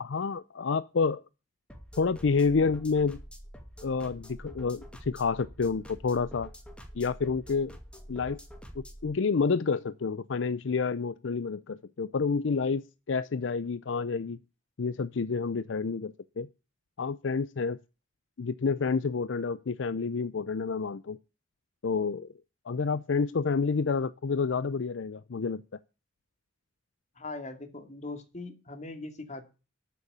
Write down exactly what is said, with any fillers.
हाँ, आप थोड़ा बिहेवियर में अ, दिख अ, सिखा सकते हो उनको थोड़ा-सा या फिर उनके लाइफ़ उस उनके लिए मदद कर सकते हो, उनको फाइनेंशियली या इमोशनली मदद कर सकते हो। पर उनकी लाइफ़ कैसे जाएगी, कहाँ जाएगी, ये सब चीज़ें हम डिसाइड नहीं कर सकते। हाँ, फ्रेंड्स हैं, जितने फ्रेंड्स इम्पोर्टेंट है उतनी फैमिली भी इम्पोर्टेंट है मैं मानता हूँ। तो अगर आप फ्रेंड्स को फैमिली की तरह रखोगे तो ज़्यादा बढ़िया रहेगा, मुझे लगता है। हाँ यार देखो, दोस्ती हमें ये सिखाती